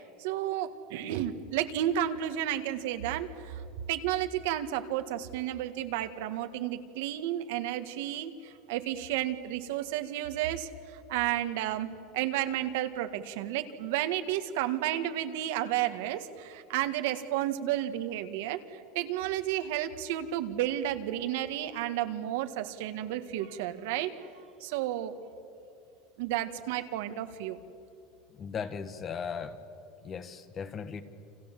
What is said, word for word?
So, like in conclusion, I can say that technology can support sustainability by promoting the clean energy, efficient resources uses, and um, environmental protection. Like when it is combined with the awareness and the responsible behavior, technology helps you to build a greenery and a more sustainable future, right? So that's my point of view. That is, uh, yes, definitely